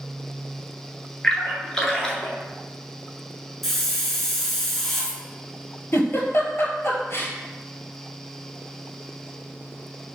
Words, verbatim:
(no speech)